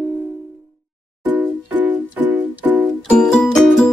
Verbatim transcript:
(no speech)